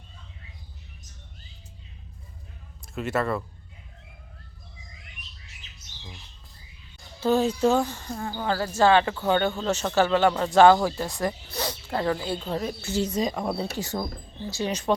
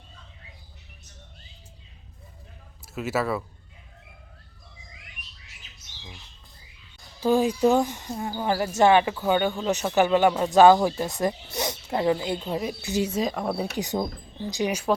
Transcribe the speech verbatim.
খুকি তাকাও। তো এই তো আমার যার ঘরে হলো সকালবেলা আমার যা হইতেছে, কারণ এই ঘরে ফ্রিজে আমাদের কিছু জিনিসপত্র